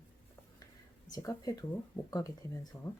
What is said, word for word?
이제 카페도 못 가게 되면서